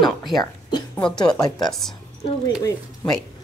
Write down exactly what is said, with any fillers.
No, here. We'll do it like this. Oh, wait, wait. Wait.